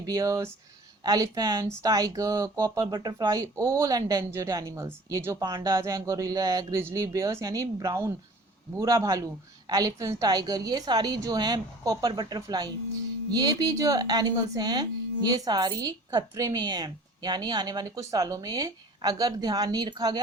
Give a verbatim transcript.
bears, elephants, tiger, copper butterfly, all endangered animals. ये जो pandas हैं, gorilla है, grizzly bears यानी brown भूरा भालू, elephants, tiger, ये सारी जो हैं copper butterfly, ये भी जो animals हैं ये सारी खतरे में हैं, यानी आने वाले कुछ सालों में अगर ध्यान नहीं रखा गया